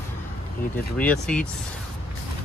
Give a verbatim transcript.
Heated rear seats.